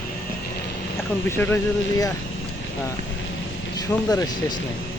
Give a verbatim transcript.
এখন বিষয়টা হচ্ছে যে সুন্দরের শেষ নেই।